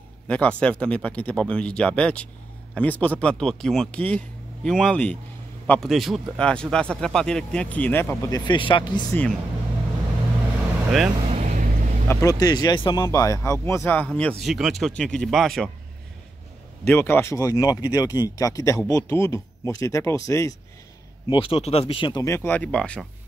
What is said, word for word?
né, que ela serve também para quem tem problema de diabetes. A minha esposa plantou aqui um aqui e um ali, para poder ajudar, ajudar essa trepadeira que tem aqui, né, para poder fechar aqui em cima. Tá vendo? A proteger a samambaia. Algumas as minhas gigantes que eu tinha aqui de baixo, ó, deu aquela chuva enorme que deu aqui, que aqui derrubou tudo. Mostrei até para vocês. Mostrou todas as bichinhas também lá de baixo, ó.